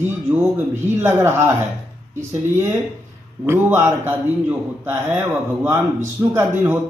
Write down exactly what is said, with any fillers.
योग भी लग रहा है। इसलिए गुरुवार का दिन जो होता है वह भगवान विष्णु का दिन होता है।